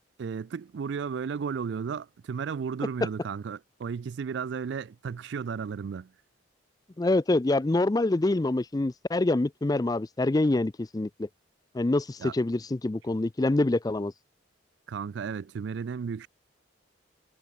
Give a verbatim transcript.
E, tık vuruyor böyle gol oluyordu. Tümer'e vurdurmuyordu kanka. O ikisi biraz öyle takışıyordu aralarında. Evet evet. Ya normalde değil mi ama şimdi Sergen mi Tümer mi abi? Sergen yani kesinlikle. Yani nasıl Ya seçebilirsin ki bu konuda? İkilemde bile kalamaz. kanka evet Tümer'in en büyük